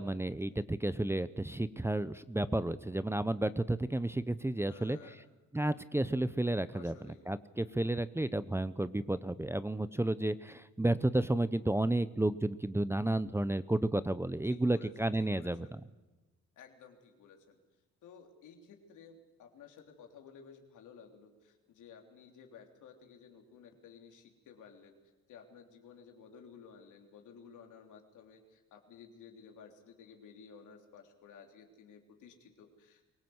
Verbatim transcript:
মানে এইটা থেকে আসলে একটা শিক্ষার ব্যাপার রয়েছে। যেমন আমার ব্যর্থতা থেকে আমি শিখেছি যে আসলে কাজকে আসলে ফেলে রাখা যাবে না। কাজকে ফেলে রাখলে এটা ভয়ংকর বিপদ হবে এবং হচ্ছে হলো যে ব্যর্থতার সময় কিন্তু অনেক লোকজন কিন্তু নানান ধরনের কটু কথা বলে। এগুলাকে বুঝতে কানে পেরেছি নেয়া যাবে না। বিষয়টা। একদম ঠিক বলেছেন। তো এই ক্ষেত্রে আপনার সাথে কথা বলে বেশ ভালো লাগলো যে আপনি যে ব্যর্থতা থেকে যে নতুন একটা জিনিস শিখতে পারলেন, যে আপনার জীবনে যে বদলগুলো আনলেন, বদলগুলো আনার মাধ্যমে আপনি যে ধীরে, ধীরে ভার্সিটি থেকে বেরিয়ে অনার্স পাশ করে আজকের দিনে প্রতিষ্ঠিত।